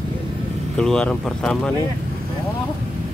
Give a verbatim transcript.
Keluaran pertama nih